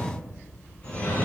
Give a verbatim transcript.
(no speech)